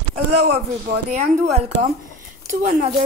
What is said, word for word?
Hello everybody and welcome to another